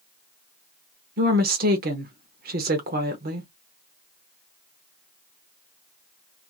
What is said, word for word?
"You are mistaken," she said quietly.